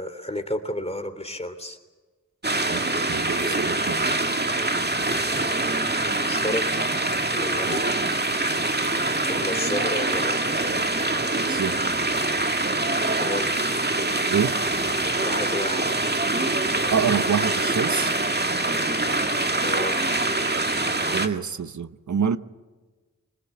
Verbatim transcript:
أنهي كوكب الأقرب للشمس؟ مشترك ولا الزهرة ايه؟ واحد واحد أقرب واحد للشمس ايه يا أستاذ زهر؟ أمال